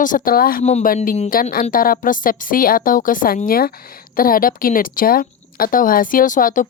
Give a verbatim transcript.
setelah membandingkan antara persepsi atau kesannya terhadap kinerja atau hasil suatu